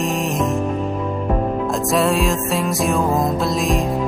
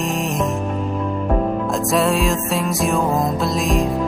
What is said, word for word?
I tell you things you won't believe.